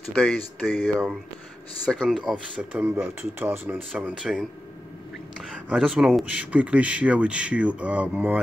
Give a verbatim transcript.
Today is the um, second of September two thousand seventeen. I just want to sh quickly share with you uh, my